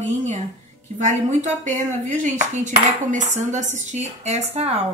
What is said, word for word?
Que vale muito a pena, viu, gente? Quem estiver começando a assistir esta aula.